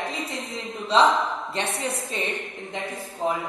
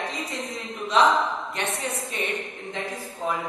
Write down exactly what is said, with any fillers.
directly changes into the gaseous state, and that is called